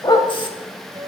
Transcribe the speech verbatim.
(no speech)